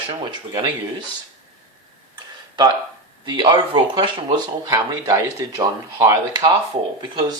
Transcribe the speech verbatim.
which we're going to use. But the overall question was, well, how many days did John hire the car for? Because